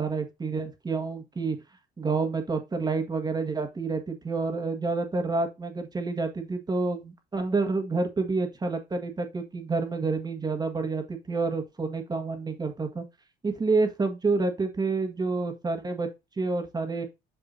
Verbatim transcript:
सारा एक्सपीरियंस किया हूँ कि गाँव में तो अक्सर लाइट वगैरह जाती रहती थी, और ज़्यादातर रात में अगर चली जाती थी तो अंदर घर पे भी अच्छा लगता नहीं था, क्योंकि घर में गर्मी ज़्यादा बढ़ जाती थी और सोने का मन नहीं करता था। इसलिए सब जो रहते थे, जो सारे बच्चे और सारे